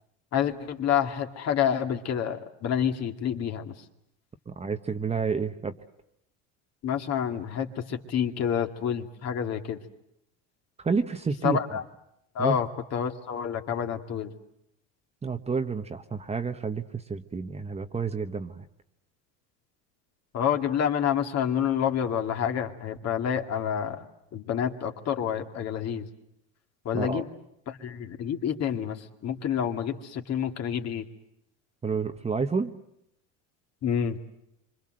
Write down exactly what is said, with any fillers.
عايز اجيب لها ح- حاجة قبل كده بنانيتي تليق بيها بس. عايز تجيب لها ايه طب؟ مثلا حتة ستين كده، اتناشر حاجة زي كده. خليك في بس الستين. ابعد. اه ايه؟ كنت بس اقول لك ابعد عن اتناشر. لا اتناشر مش احسن حاجة، خليك في الستين يعني هيبقى كويس جدا معاك. اه اجيب لها منها مثلا اللون الابيض ولا حاجة، هيبقى لايق على البنات اكتر وهيبقى لذيذ. ولا اه. اجيب اجيب ايه تاني مثلا؟ ممكن لو ما جبت ستين ممكن اجيب ايه؟ في ال- في الايفون. امم